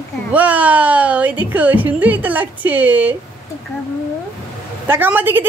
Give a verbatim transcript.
Wow, এই দেখো সুন্দরই তো লাগছে। টাকা আমাদের